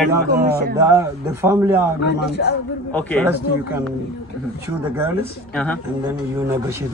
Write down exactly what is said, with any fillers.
the, the family agreement. Okay. First you can choose the girls, uh-huh. and then you negotiate.